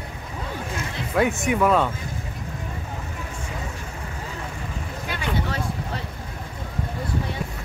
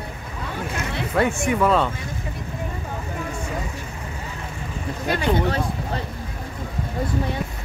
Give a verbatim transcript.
Lá em cima, lá. É, mas hoje, hoje, hoje de manhã